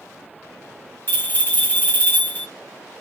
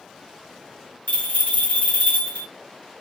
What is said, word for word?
(no speech)